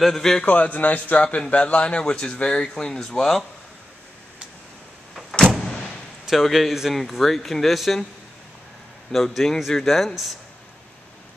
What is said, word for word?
The vehicle has a nice drop-in bed liner, which is very clean as well. Tailgate is in great condition. No dings or dents.